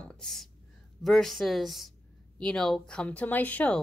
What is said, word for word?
versus, you know, come to my show.